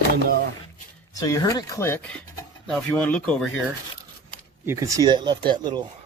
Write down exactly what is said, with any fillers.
And uh, so you heard it click. Now if you want to look over here, you can see that left that little